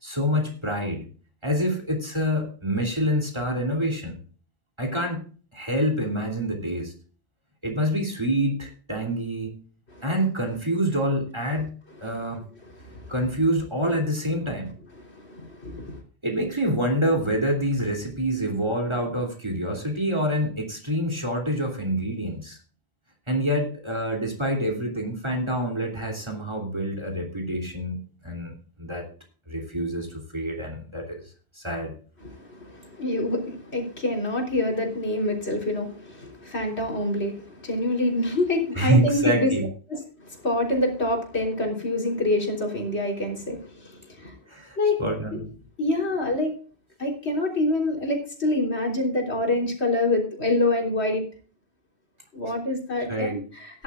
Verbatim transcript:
so much pride, as if it's a Michelin star innovation. I can't help imagine the taste. It must be sweet, tangy, and confused all at uh, confused all at the same time. It makes me wonder whether these recipes evolved out of curiosity or an extreme shortage of ingredients. And yet, uh, despite everything, Fanta Omelette has somehow built a reputation and that refuses to fade, and that is sad. You, I cannot hear that name itself, you know. Fanta omelette. Genuinely, like, I think it is Exactly. a spot in the top ten confusing creations of India, I can say. Spot Like, on. yeah, like, I cannot even, like, still imagine that orange color with yellow and white. What is that? And Right.